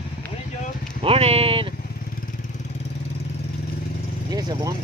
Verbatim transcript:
Morning, Joe. Morning. Here's a one.